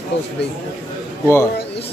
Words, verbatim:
supposed to be. What?